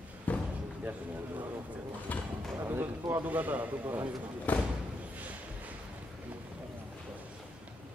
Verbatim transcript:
Jak to była długa ta, długa.